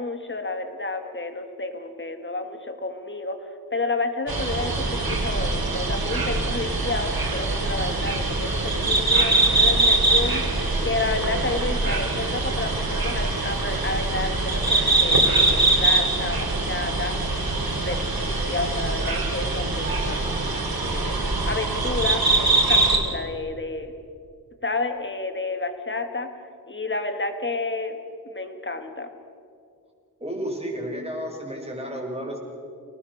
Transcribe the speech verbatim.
mucho, la verdad, porque no sé, como que no va mucho conmigo, pero la bachata que voy a escuchar la música inicial, porque es una bachata que la verdad que hay un intento para las personas a agregar la bachata, beneficia para la aventura, esta de, de, ¿sabes? Eh, de bachata, y la verdad que me encanta. Uh, sí, creo que acabas de mencionar a uno de los